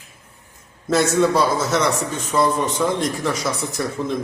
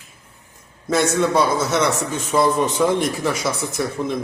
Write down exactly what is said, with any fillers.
Mənzillə bağlı hər hansı bir sualınız olsa, linkin aşağısı telefon nömrəsi